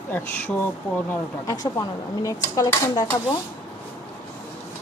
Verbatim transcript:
একশো পনেরো টাকা। একশো পনেরো। আমি নেক্সট কালেকশন দেখাবো।